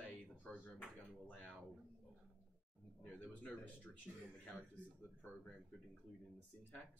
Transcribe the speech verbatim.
the program was going to allow, you know, there was no restriction on the characters that the program could include in the syntax.